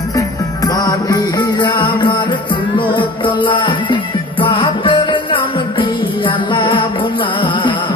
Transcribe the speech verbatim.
মারিয়া আমার ফুলো তোলা